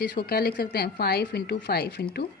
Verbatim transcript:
इसको क्या लिख सकते हैं, फाइव इंटू फाइव इंटू